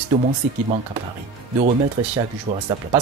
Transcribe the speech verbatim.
de mon ce qui manque à Paris, de remettre chaque jour à sa place.